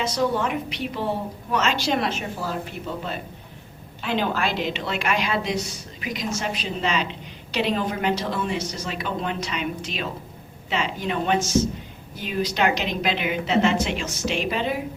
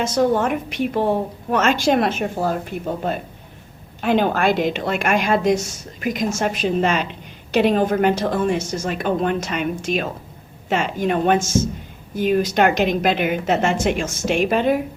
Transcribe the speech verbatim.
So a lot of people, well actually I'm not sure if a lot of people, but I know I did. Like I had this preconception that getting over mental illness is like a one-time deal. That, you know, once you start getting better, that that's it, you'll stay better.